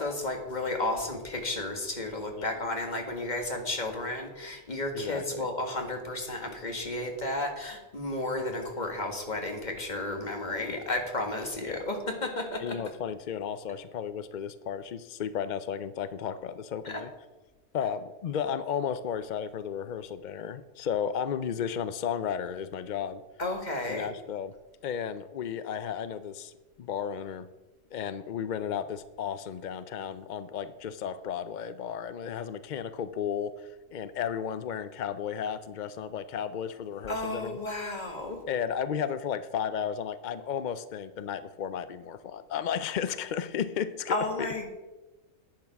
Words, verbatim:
those like really awesome pictures too to look back on, and like when you guys have children, your kids Exactly. will one hundred percent appreciate that more than a courthouse wedding picture memory, I promise you. And you know, it's funny too, and also I should probably whisper this part. She's asleep right now, so I can I can talk about this openly. Uh, the, I'm almost more excited for the rehearsal dinner. So I'm a musician. I'm a songwriter. Is my job in Okay. Nashville, and we I ha, I know this bar owner, and we rented out this awesome downtown on like just off Broadway bar, and it has a mechanical bull, and everyone's wearing cowboy hats and dressing up like cowboys for the rehearsal dinner. Oh, wow. And I, we have it for like five hours. I'm like, I almost think the night before might be more fun. I'm like, it's gonna be, it's gonna Oh be. my